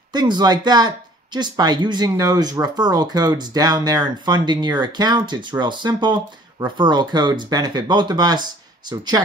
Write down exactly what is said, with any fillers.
things like that. Just by using those referral codes down there and funding your account. It's real simple. Referral codes benefit both of us, so check